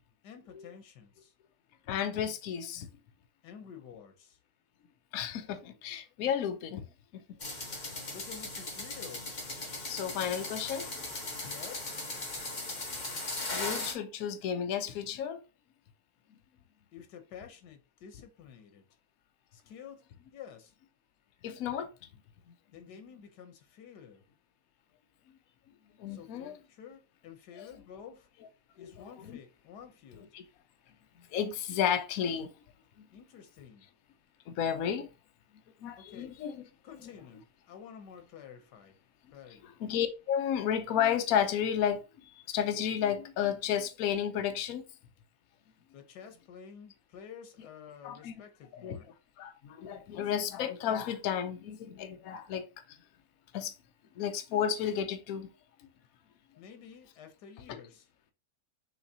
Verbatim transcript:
and potentials And riskies. and rewards. We are looping. Looking makes you thrill. So, final question. Yes, You should choose gaming as future. if they're passionate, disciplined, skilled, yes, If not, then gaming becomes a failure. So future and failure growth is one fi- one field. exactly. Interesting. Very. Okay, continue. I want to more clarify. Clarity. Game requires strategy like strategy like a chess planning prediction. The chess playing players are respected more. Respect comes with time. Like as like sports will get it too. Maybe after years.